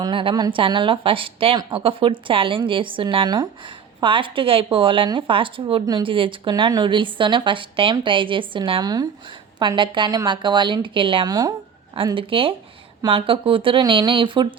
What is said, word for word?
ఉన్నారా మన ఛానల్లో ఫస్ట్ టైం ఒక ఫుడ్ ఛాలెంజ్ చేస్తున్నాను. ఫాస్ట్గా అయిపోవాలని ఫాస్ట్ ఫుడ్ నుంచి తెచ్చుకున్న నూడిల్స్తోనే ఫస్ట్ టైం ట్రై చేస్తున్నాము. పండగ కానీ మా అక్క వాళ్ళ ఇంటికి వెళ్ళాము. అందుకే మా అక్క కూతురు నేను ఈ ఫుడ్